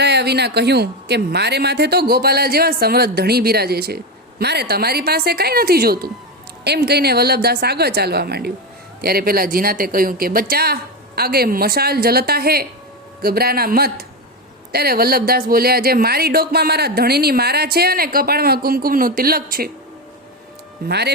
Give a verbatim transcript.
આવીને કહ્યું કે મારે માથે તો ગોપાલાલ જેવા સમૃદ્ધ ધણી બિરાજે છે, મારે તમારી પાસે કાંઈ નથી જોતું. એમ કહીને વલ્લભદાસ આગળ ચાલવા માંડ્યું. ત્યારે પેલા જીનાતે કહ્યું કે બચ્ચા આગે મશાલ જલતા હે, ગભરાના મત. ત્યારે વલ્લભદાસ બોલ્યા, જે મારી ડોકમાં મારા ધણીની મારા છે અને કપાળમાં કુમકુમનું તિલક છે, મારે